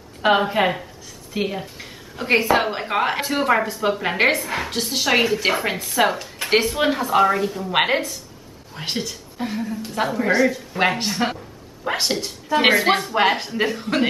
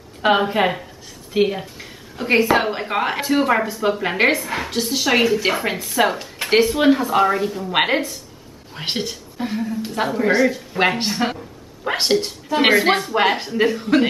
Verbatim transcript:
Oh, okay. See ya. Okay, so I got two of our bespoke blenders just to show you the difference. So this one has already been wetted. Wetted? Is that a word? Wet. Wetted. That this one's wet and this one